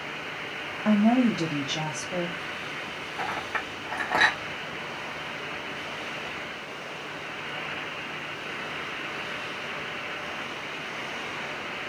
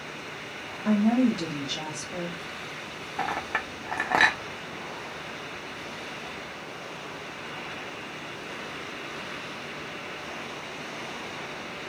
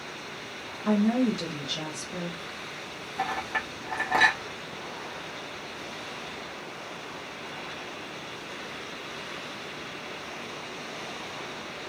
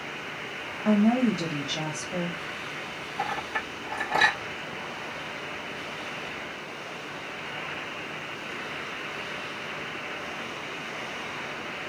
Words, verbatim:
I know you didn't, Jasper.